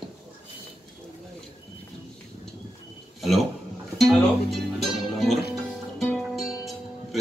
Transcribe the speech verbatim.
Halo? Halo? Halo,